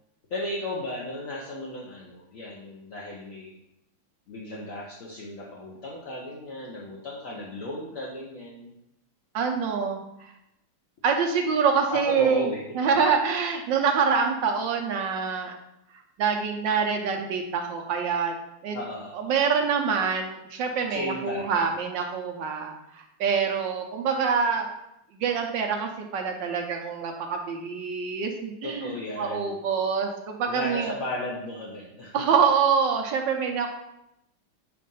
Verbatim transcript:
Pero ikaw ba naranasan mo ng ano, 'yan yung dahil may biglang gastos yung napautang ka ganyan, nangutang ka, nag-loan ka ganyan? Ano, ano siguro kasi Ako, oo, eh. nung nakaraang taon na naging na-redundant ako kaya and Oo. meron naman siyempre may Same nakuha, tayo. may nakuha. Pero kumbaga gan ang pera kasi pala talagang napakabilis Totoo 'yan. maubos kumbaga Wala na sa may palad mo agad. Oo, siyempre may na